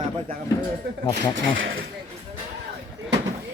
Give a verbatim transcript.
ครับครับ